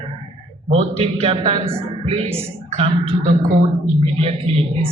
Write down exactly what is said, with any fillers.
Both team captains, please come to the court immediately.